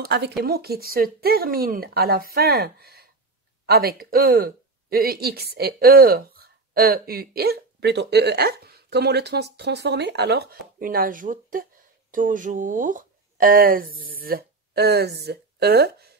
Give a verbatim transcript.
avec les mots qui se terminent à la fin avec E, E U X et E, E U R, plutôt E E R, comment le trans transformer? Alors, on ajoute toujours EZ, EZ, E,